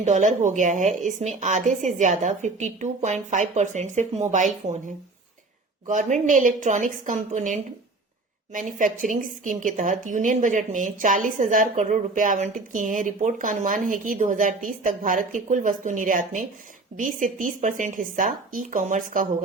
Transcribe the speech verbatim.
Dollar हो गया है, इसमें आधे से ज्यादा बावन पॉइंट पाँच परसेंट सिर्फ मोबाइल फोन है। गवर्नमेंट ने इलेक्ट्रॉनिक्स कंपोनेंट मैन्युफैक्चरिंग स्कीम के तहत यूनियन बजट में चालीस हजार करोड़ रुपए आवंटित किए हैं। रिपोर्ट का अनुमान है कि दो हज़ार तीस तक भारत के कुल वस्तु निर्यात में बीस से तीस परसेंट हिस्सा ई कॉमर्स का होगा।